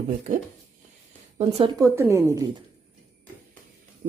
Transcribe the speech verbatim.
ಬೇಕು ಒಂದು ಸ್ವಲ್ಪ ಹೊತ್ತು ನೆನಿಲಿ ಇದು